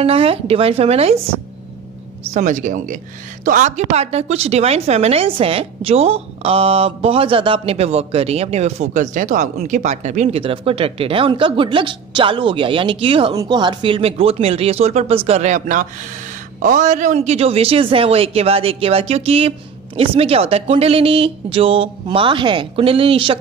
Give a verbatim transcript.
करना है डिवाइन फेमिनाइंस, समझ गए होंगे। तो आपके पार्टनर कुछ डिवाइन फेमिनाइंस हैं जो आ, बहुत ज़्यादा अपने पे वर्क कर रही हैं, अपने पे फोकस्ड हैं, तो आप उनके पार्टनर भी उनकी तरफ को अट्रैक्टेड है। उनका गुड लक चालू हो गया, यानी कि उनको हर फील्ड में ग्रोथ मिल रही है, सोल पर्पस कर रहे हैं अपना, और उनकी जो विशेज़ हैं वो एक के बाद एक के बाद, क्योंकि इसमें क्या होता है, कुंडलिनी जो माँ है, कुंडलिनी शक्ति